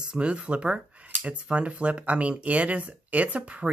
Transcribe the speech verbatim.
smooth flipper. It's fun to flip. I mean, it is, it's a pretty